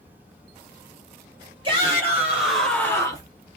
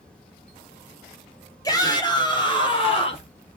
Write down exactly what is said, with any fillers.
Get off!